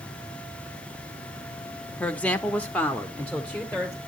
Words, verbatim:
Her example was followed until two-thirds